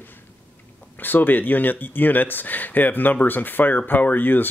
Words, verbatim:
Soviet unit, units have numbers and firepower used